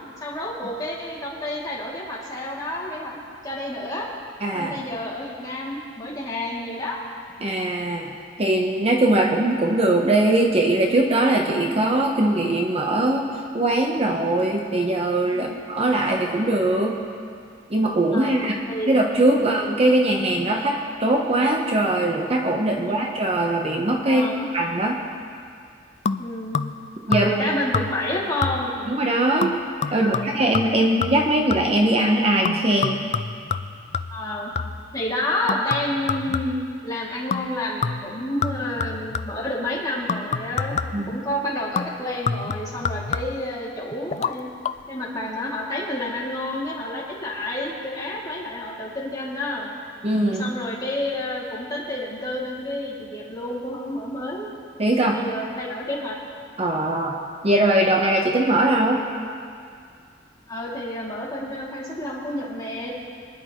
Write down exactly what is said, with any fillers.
sau đó một cái công ty thay đổi kế hoạch sale đó, kế hoạch cho đi nữa. À. Bây giờ ở Việt Nam mở nhà hàng gì đó. À, thì nói chung là cũng cũng được đi. Chị là trước đó là chị có kinh nghiệm mở quán rồi, thì giờ ở lại thì cũng được. Nhưng mà uổng ha, cái đợt trước cái cái nhà hàng đó khách tốt quá trời, lượng khách ổn định quá trời, là bị mất cái bằng đó. Giờ cả bên cũng phải đúng không? Đúng rồi đó. Ờ, một cái em em dắt mấy người bạn em đi ăn ai khen. Ờ, thì đó em làm ăn ngon lành cũng uh, mở được mấy năm rồi đó. Cũng có bắt đầu có cái quen rồi, xong rồi cái uh, chủ cái mặt bằng đó họ thấy mình làm ăn ngon cái họ lấy ít lại cái áp lấy lại họ tự kinh doanh đó. Ừ. Xong rồi cái uh, cũng tính tiền định tư nên cái dẹp luôn, không mở mới. Thế còn thay đổi kế hoạch. Ờ, vậy rồi đợt này là chị tính mở đâu? Ờ thì mở bên Phan Xích Long của Nhật nè.